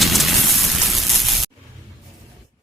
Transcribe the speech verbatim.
(no speech)